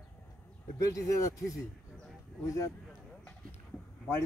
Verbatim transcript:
বেল্টি যে থুইছি ওই যে বাড়ি